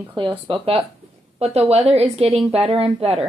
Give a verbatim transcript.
Cleo spoke up. But the weather is getting better and better.